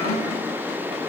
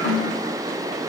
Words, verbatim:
(no speech)